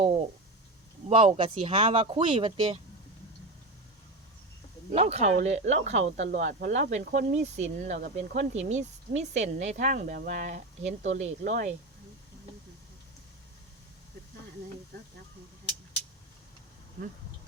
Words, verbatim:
เว้าก็สิหาว่าคุยว่าติเราเข้าเลยเราเข้าตลอดเพราะเราเป็นคนมีศีลแล้วก็เป็นคนที่มีมีเส้นในทางแบบว่าเห็นตัวเลขลอย